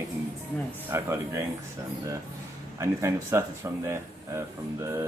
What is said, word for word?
making nice. alcoholic drinks, and uh, any kind of started from there, uh, from the